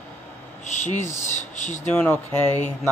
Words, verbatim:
she's she's doing okay. Not